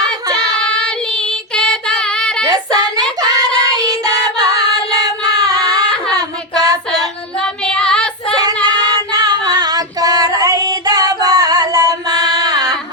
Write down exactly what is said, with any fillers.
चाली के दर्शन कराई द बालमा हमका संग में स्नानवा कराई द बालमा